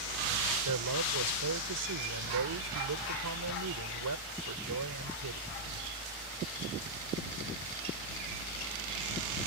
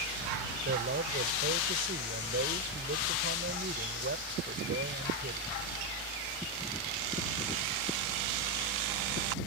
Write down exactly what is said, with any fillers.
Their love was told to see, and those who looked upon their meeting wept for joy and pity.